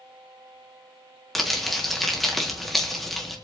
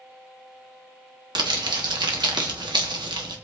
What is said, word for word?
(no speech)